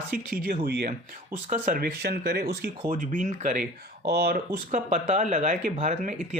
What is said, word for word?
ऐतिहासिक चीज़ें हुई है उसका सर्वेक्षण करे, उसकी खोजबीन करे और उसका पता लगाए कि भारत में इतिहास